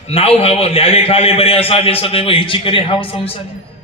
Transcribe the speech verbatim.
नाव व्हावं, ल्यावे खावे बरे असावे सदैव हिची करी हाव संसारी.